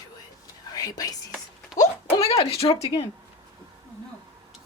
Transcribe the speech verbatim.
Do it. All right, Pisces. Oh, oh my God, it dropped again. Oh no.